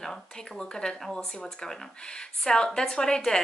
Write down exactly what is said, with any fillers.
know, take a look at it and we'll see what's going on. So that's what I did.